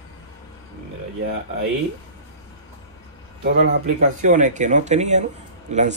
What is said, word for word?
Mira, ya ahí todas las aplicaciones que no tenían, las